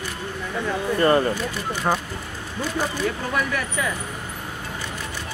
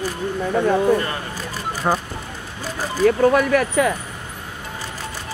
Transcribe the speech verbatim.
हाँ ये प्रोफाइल भी अच्छा है।